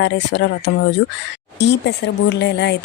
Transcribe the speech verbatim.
కేదారేశ్వర వ్రతం రోజు ఈ పెసర బూరెలు ఎలా అయితే